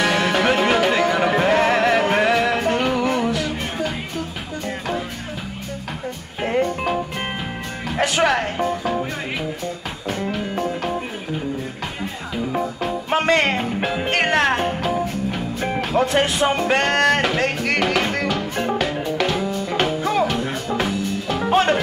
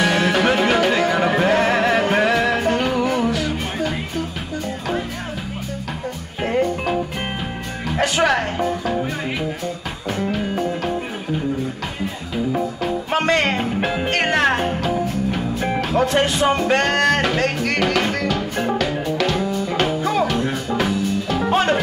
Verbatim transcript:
Good, good thing, not a bad, bad news. That's right. My man, Eli. Gonna take some bad, make it easy.